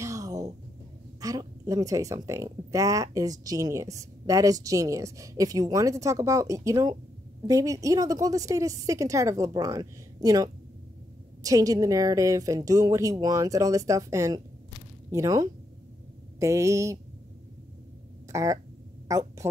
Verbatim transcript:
Yo, I don't, let me tell you something. That is genius. That is genius. If you wanted to talk about, you know, maybe, you know, the Golden State is sick and tired of LeBron, you know, changing the narrative and doing what he wants and all this stuff. And, you know, they are outplaying